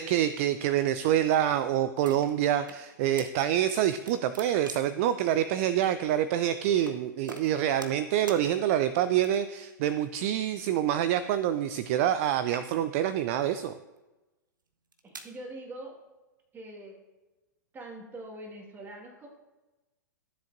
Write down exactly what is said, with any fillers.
que, que, que Venezuela o Colombia eh, están en esa disputa, pues, de saber, no, que la arepa es de allá, que la arepa es de aquí, y, y realmente el origen de la arepa viene de muchísimo más allá cuando ni siquiera habían fronteras ni nada de eso. Es que yo digo que tanto venezolanos como